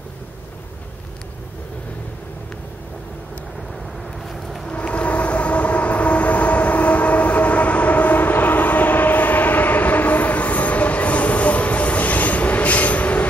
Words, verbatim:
(no speech)